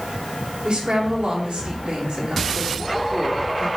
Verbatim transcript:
We scrambled along the steep banks and up the